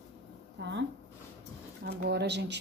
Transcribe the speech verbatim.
tá? Agora, a gente